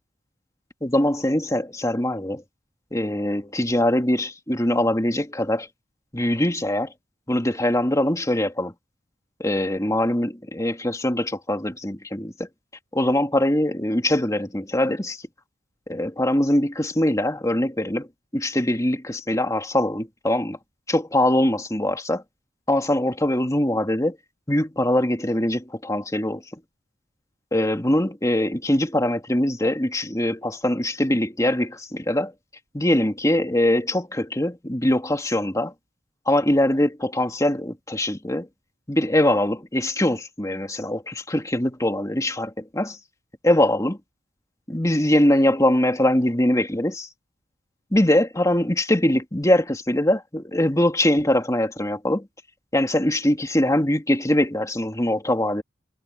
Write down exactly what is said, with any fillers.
O zaman senin ser- sermaye e, ticari bir ürünü alabilecek kadar büyüdüyse eğer bunu detaylandıralım, şöyle yapalım. E, malum enflasyon da çok fazla bizim ülkemizde. O zaman parayı e, üçe böleriz mesela, deriz ki e, paramızın bir kısmıyla, örnek verelim, üçte birlik kısmıyla arsa alalım, tamam mı? Çok pahalı olmasın bu arsa ama sana orta ve uzun vadede büyük paralar getirebilecek potansiyeli olsun. E, bunun e, ikinci parametremiz de üç, e, pastanın üçte birlik diğer bir kısmıyla da diyelim ki e, çok kötü bir lokasyonda ama ileride potansiyel taşıdığı bir ev alalım. Eski olsun bu ev, mesela otuz kırk yıllık da olabilir, hiç fark etmez. Ev alalım. Biz yeniden yapılanmaya falan girdiğini bekleriz. Bir de paranın üçte birlik diğer kısmıyla da e, blockchain tarafına yatırım yapalım. Yani sen üçte ikisiyle hem büyük getiri beklersin uzun orta vadede,